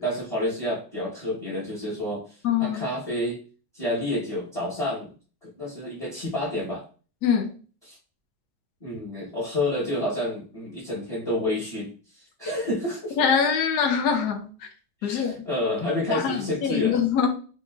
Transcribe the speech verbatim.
但是马来西亚比较特别的就是说，它咖啡加烈酒，早上那时应该七八点吧。嗯嗯，我喝了就好像嗯一整天都微醺。天哪，不是，呃，还没开始限制了。